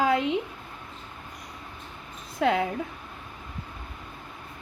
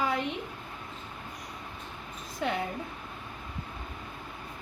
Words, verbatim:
I said